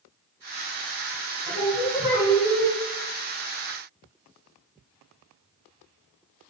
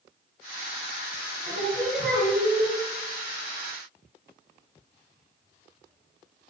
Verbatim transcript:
(no speech)